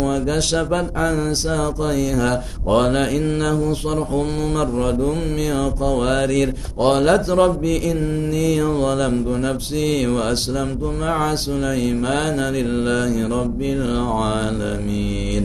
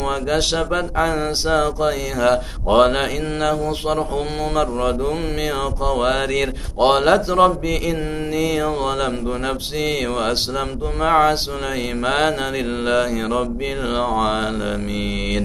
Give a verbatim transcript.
وكشفت عن ساقيها قال إنه صرح ممرد من قوارير قالت رب إني ظلمت نفسي وأسلمت مع سليمان لله رب العالمين.